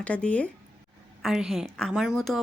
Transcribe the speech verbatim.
আটা দিয়ে। আর হ্যাঁ, আমার মতো